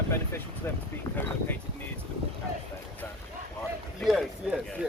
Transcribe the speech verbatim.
Beneficial to them to be co-located near to the pool house then, is that part of the thinking? Yes, yes, yeah. yes.